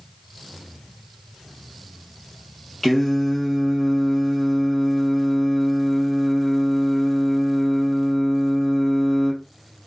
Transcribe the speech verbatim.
Do